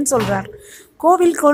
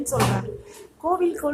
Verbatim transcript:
சொல்றார். கோவில்